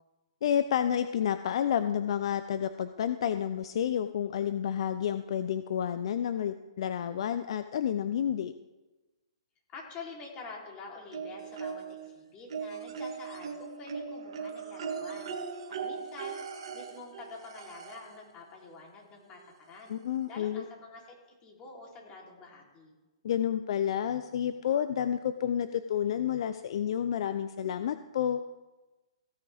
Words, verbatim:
Eh, paano ipinapaalam ng mga tagapagbantay ng museo kung aling bahagi ang pwedeng kuhanan ng li- larawan at alin ang hindi? Actually, may karatula o label sa bawat exhibit na nagsasaad kung pwedeng kumuha ng larawan. At minsan, mismong tagapangalaga ang nagpapaliwanag ng patakaran, Ah, lalo na okay. sa mga sensitibo o sagradong bahagi. Ganun pala. Sige po, ang dami ko pong natutunan mula sa inyo. Maraming salamat po.